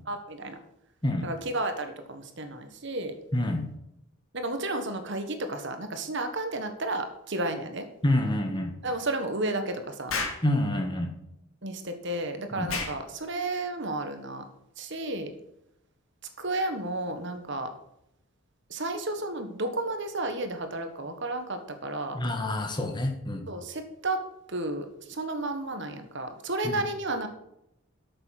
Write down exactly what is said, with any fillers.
あみたいな、うん、だから着替えたりとかもしてないし、うん、なんかもちろんその会議とかさなんかしなあかんってなったら着替えんやで、うんうんうん、でもそれも上だけとかさ、うんうんうん、にしててだからなんかそれもあるなし机もなんか最初そのどこまでさ家で働くかわからんかったからああそうね、うん、そうセットアップそのまんまなんやんかそれなりにはな